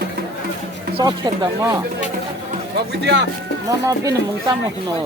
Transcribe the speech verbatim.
So kher da mo. Mo benim mungta mo no.